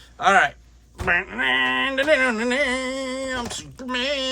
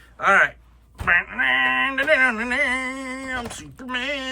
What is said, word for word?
All right. I'm Superman.